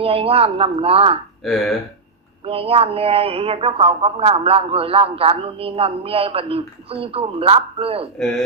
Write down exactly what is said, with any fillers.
มีงานนำหน้าเออมีงานเนี่ยเฮ็ดกับเขากับน้ำล้างถ้วยล้างจานนู่นนี่นั่นเมียบัดนี้สี่ทุ่มรับเลยเออ